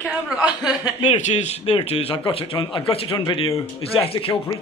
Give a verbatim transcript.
camera. There it is. There it is. I've got it on. I've got it on video. Is right. That the culprit?